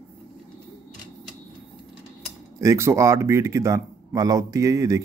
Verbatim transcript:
एक सौ आठ बीट की दान माला होती है ये, देखिए।